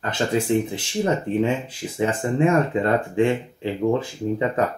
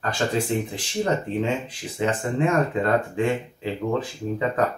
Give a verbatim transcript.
Așa trebuie să intre și la tine și să iasă nealterat de ego-ul și mintea ta.